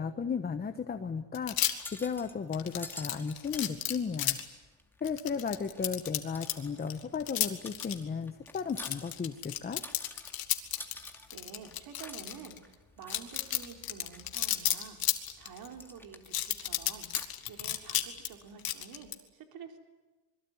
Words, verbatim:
야근이 많아지다 보니까 집에 와도 머리가 잘 안 쉬는 느낌이야. 스트레스를 받을 때 내가 좀 더 효과적으로 쓸 수 있는 색다른 방법이 있을까? 네, 최근에는 마인드풀니스 명상이나 자연 소리 듣기처럼 일에 자극적인 활동이 스트레스